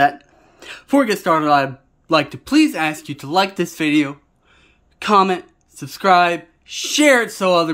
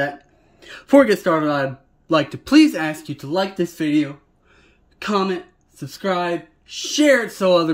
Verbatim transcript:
Before we get started, I'd like to please ask you to like this video, comment, subscribe, share it so other